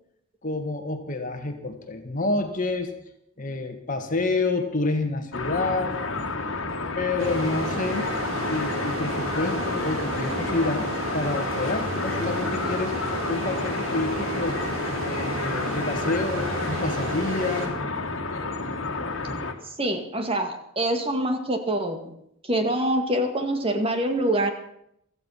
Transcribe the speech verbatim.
como hospedaje por tres noches, eh, paseo, tours en la ciudad, pero no sé si tu presupuesto o tu tiempo se irá para hospedar, o solamente quieres un paquete turístico eh, de paseo, un pasadía. Sí, o sea, eso más que todo. Quiero, quiero conocer varios lugares